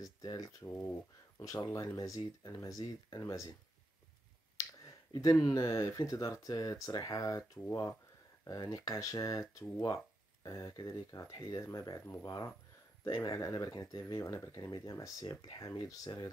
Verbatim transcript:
الثالث، وان شاء الله المزيد المزيد المزيد. اذا في انتظار تصريحات ونقاشات وكذلك تحليلات ما بعد المباراه، دائما على انا بركان تيفي وانا بركان ميديا مع السي عبد الحميد والسي